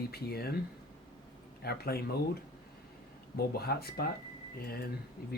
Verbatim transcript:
V P N, airplane mode, mobile hotspot, and if you